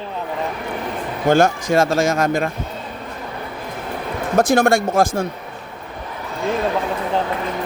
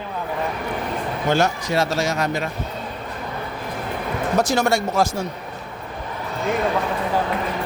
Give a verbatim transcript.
Wala, sira talaga ang camera. Ba't sino ba nagbuklas nun? Hindi, nabaklas ng camera.